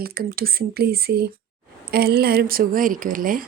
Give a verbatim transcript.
Welcome to simply easy. എല്ലാവരും സുഖമായിരിക്കുമല്ലേ?